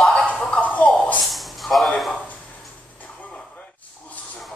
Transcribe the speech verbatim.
Lagati v kakovost. Hvala lepa.